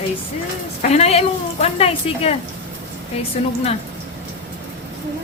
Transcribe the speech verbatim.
Ay sis, pahinaya imong kuan day, sige. Kay sunog na.